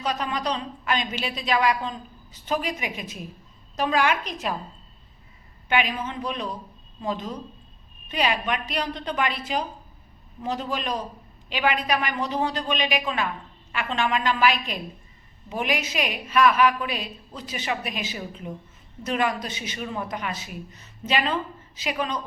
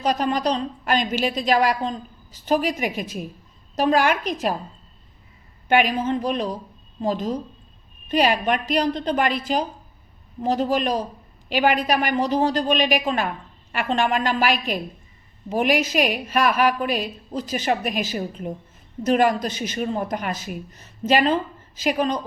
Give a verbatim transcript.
কথা মতন আমি বিলেতে যাওয়া এখন স্থগিত রেখেছি। তোমরা আর কি চাও? প্যারীমোহন বলল, মধু তুই একবারটি অন্তত বাড়ি চ। মধু বলল, এ বাড়িতে আমায় মধু মধু বলে ডেকো না, এখন আমার নাম মাইকেল। বলেই সে হা হা করে উচ্চ শব্দে হেসে উঠল, দুরন্ত শিশুর মতো হাসি, যেন সে কোনো